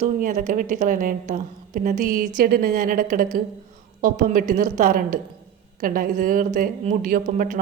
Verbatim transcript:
തൂങ്ങി അതൊക്കെ വെട്ടിക്കളയണേ കേട്ടോ. പിന്നെ അത് ഈ ചെടിനെ ഞാൻ ഇടയ്ക്കിടയ്ക്ക് ഒപ്പം വെട്ടി നിർത്താറുണ്ട്. കണ്ട ഇത് വെറുതെ മുടി ഒപ്പം വെട്ടണം